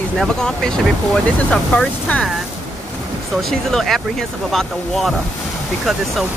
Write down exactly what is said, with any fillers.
She's never gone fishing before. This is her first time. So she's a little apprehensive about the water because it's so